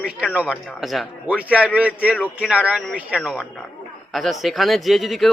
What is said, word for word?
মিষ্টান্ন ভান্ডার। আচ্ছা, বরিশায় রয়েছে লক্ষ্মীনারায়ণ মিষ্টান্ন ভান্ডার। আচ্ছা, সেখানে যে যদি কেউ